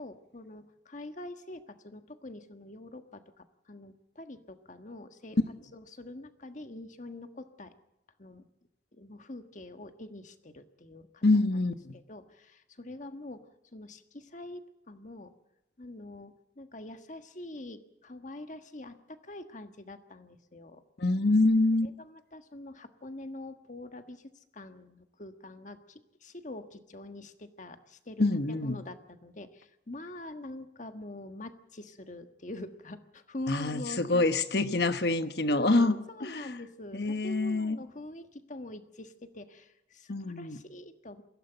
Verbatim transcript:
その海外生活の特にそのヨーロッパとかあのパリとかの生活をする中で印象に残ったあの風景を絵にしてるっていう方なんですけど、それがもうその色彩とかもあのなんか優しい可愛らしいあったかい感じだったんですよ。うーそれん。がまたその箱根のポーラ美術館の空間がき白を基調にしてたしてるうんうん。建物だったので、まあなんかもうマッチするっていうか風ああ、すごい素の敵な雰囲気の。そうそうなんでえす。建物え。の雰囲気とも一致してて素晴らうん。しいと